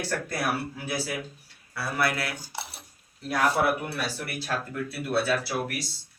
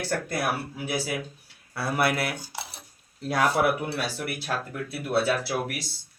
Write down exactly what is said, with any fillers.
देख सकते हैं हम, जैसे मैंने यहाँ पर अतुल मैसूरी छात्रवृत्ति दो हज़ार चौबीस